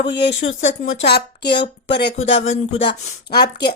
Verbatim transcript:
प्रभु यीशु सचमुच आपके ऊपर है खुदावंद खुदा, आपके